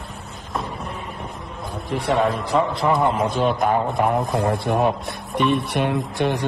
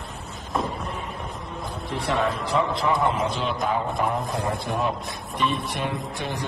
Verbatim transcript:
接下来敲敲好模之后，打打好孔位之后，第一先这个是